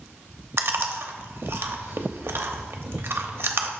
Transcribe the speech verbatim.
(no speech)